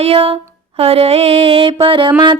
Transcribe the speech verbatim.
हरये परमात्मने